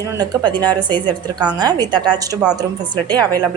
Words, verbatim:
பதினொன்றுக்கு பதினாறு சைஸ் எடுத்திருக்காங்க. With attached bathroom facility available.